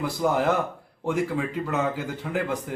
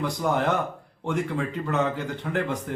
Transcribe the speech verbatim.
ਮਸਲਾ ਆਇਆ ਉਹਦੀ ਕਮੇਟੀ ਬਣਾ ਕੇ ਤੇ ਠੰਡੇ ਬਸਤੇ